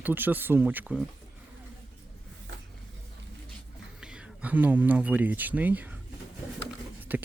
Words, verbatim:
Тут ще з сумочкою. Гном новорічний.